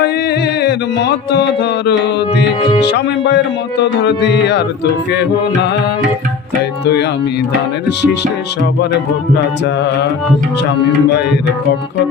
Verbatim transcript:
ভাইয়ের মতো দরদি, শামীম ভাইয়ের মতো দরদি আর তো কেহ না। তাই তো আমি ধানের শীষে সবার ভোটটা চাই, শামীম ভাইয়ের পক্ষ